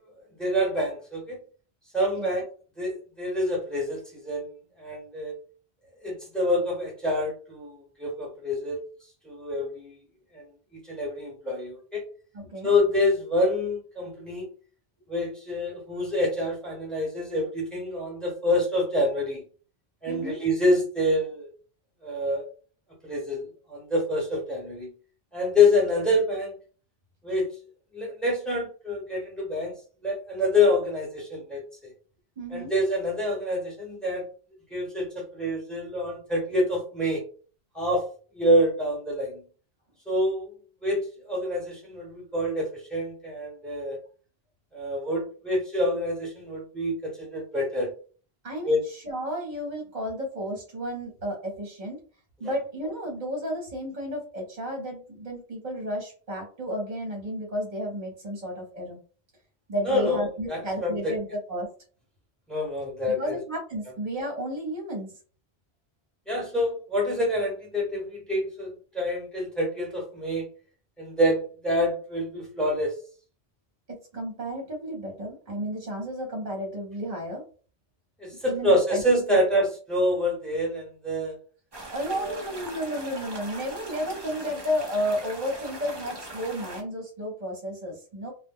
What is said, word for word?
There are banks, okay? Some bank, there, there is appraisal season, and uh, it's the work of H R to give appraisals to every and each and every employee, okay? Okay. So there's one company which uh, whose H R finalizes everything on the first of January and Mm-hmm. releases their uh, appraisal on the first of January. And there's another bank which let, let's not uh, get into banks, let another organization, let's say. And Mm-hmm. there's another organization that gives its appraisal on thirtieth of May, half year down the line. So which organization would be called efficient, and uh, uh, would which organization would be considered better I'm with? sure you will call the first one uh, efficient, but you know, those are the same kind of H R that then people rush back to again and again because they have made some sort of error, that No, they have no, that's not the miscalculated the case. cost. No, no, that Because it is happens. not. We are only humans. Yeah, so what is the guarantee that if we take so time till thirtieth of May and that that will be flawless? It's comparatively better. I mean, the chances are comparatively higher. It's the Even I, processes that are slow over there and the uh, no, no, no, no, no, no, no, no. Never, never think that the uh, overthinkers have slow minds or slow processes. Nope.